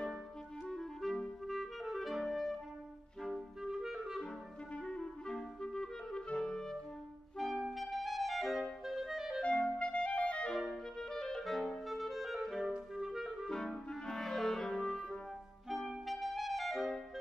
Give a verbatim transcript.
(no speech)